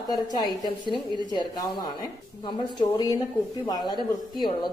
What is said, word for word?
വറുത്തരച്ച ഐറ്റംസിനും ഇത് ചേർക്കാവുന്നതാണ്. നമ്മൾ സ്റ്റോർ ചെയ്യുന്ന കുപ്പി വളരെ വൃത്തിയുള്ളത്